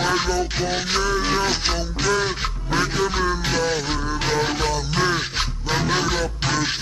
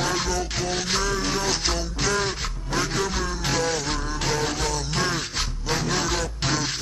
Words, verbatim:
Hablo con ella con que me quemen la vela, las negras